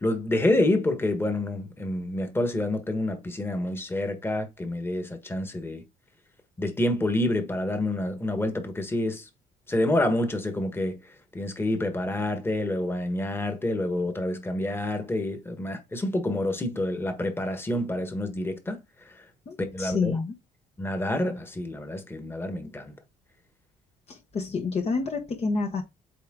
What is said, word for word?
Lo dejé de ir porque, bueno, no, en mi actual ciudad no tengo una piscina muy cerca que me dé esa chance de, de tiempo libre para darme una, una vuelta, porque sí, es, se demora mucho, o sea, como que tienes que ir, prepararte, luego bañarte, luego otra vez cambiarte. Y, ma, es un poco morosito la preparación para eso, no es directa, pero la verdad, Sí, nadar, así, la verdad es que nadar me encanta. pues yo, yo también practiqué natación